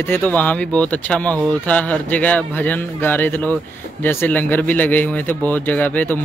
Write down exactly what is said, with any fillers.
थे तो वहाँ भी बहुत अच्छा माहौल था, हर जगह भजन गा रहे थे लोग, जैसे लंगर भी लगे हुए थे बहुत जगह पे। तो